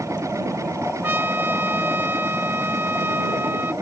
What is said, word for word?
(no speech)